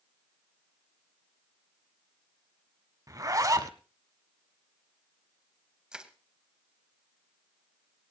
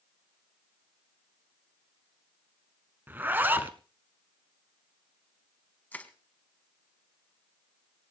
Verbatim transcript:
(no speech)